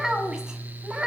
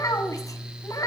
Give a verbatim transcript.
Mouse.